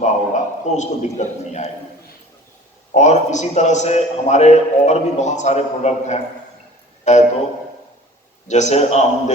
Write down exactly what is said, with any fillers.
होगा तो उसको दिक्कत नहीं आएगी। और इसी तरह से हमारे और भी बहुत सारे प्रोडक्ट हैं, तो जैसे हम